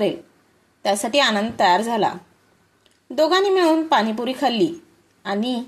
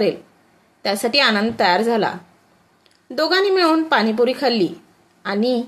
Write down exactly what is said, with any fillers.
त्यासाठी आनंद तयार झाला. दोघांनी मिळून पाणीपुरी खाल्ली आणि